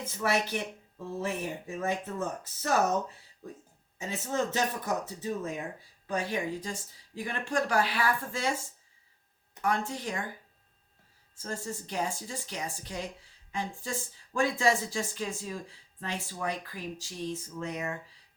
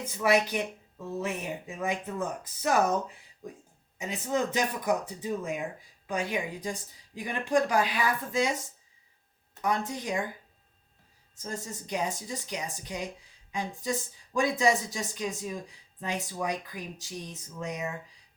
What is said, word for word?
Kids like it layered. They like the look. So, and it's a little difficult to do layer, but here, you just, you're going to put about half of this onto here. So it's just gas. You just gas, okay? And just, what it does, it just gives you nice white cream cheese layer.